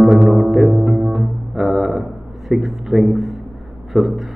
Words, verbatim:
one note is uh, six strings fifth